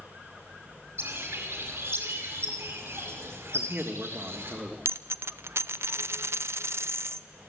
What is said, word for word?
Something that they work on in terms of